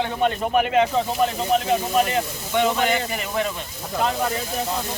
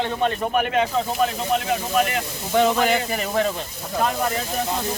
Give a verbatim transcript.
Somali Somali બેસો Somali Somali બેસો Somali ઉભા ઉભા એક છે ઉભા ઉભા ચાર વાર એક